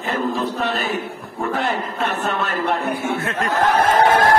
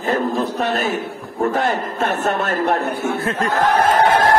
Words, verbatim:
हिंदुस्तानी কোথায় তার জামাইয়ের বাড়ি।